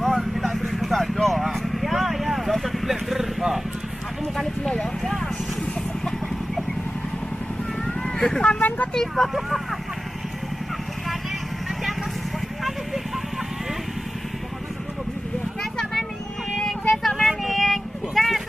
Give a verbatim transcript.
Oh, minta seribu saja. Ya, ya. Enggak usah di-blender. Oh. Aku mukanya Cina ya. Ya. Aman kok tipe. Sesok maning, sesok maning.